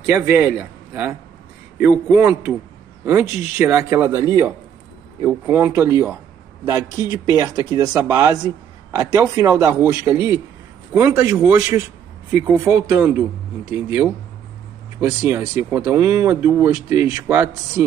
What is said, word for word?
que é velha, tá? Eu conto, antes de tirar aquela dali, ó, eu conto ali, ó, daqui de perto aqui dessa base até o final da rosca ali, quantas roscas ficou faltando, entendeu? Tipo assim, ó, você conta uma, duas, três, quatro, cinco.